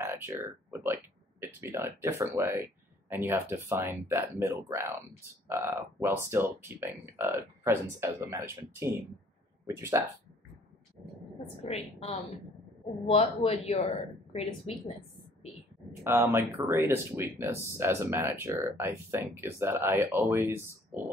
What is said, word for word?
manager would like it to be done a different way, and you have to find that middle ground uh, while still keeping a presence as a management team with your staff. That's great. Um, what would your greatest weakness be? Uh, my greatest weakness as a manager, I think, is that I always